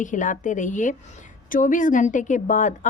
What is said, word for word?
हिलाते रहिए। चौबीस घंटे के बाद